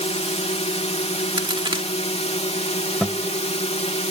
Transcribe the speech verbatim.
(no speech)